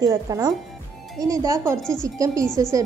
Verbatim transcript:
വെക്കണം. ഇനി ഇതാ കുറച്ച് ചിക്കൻ പീസസ്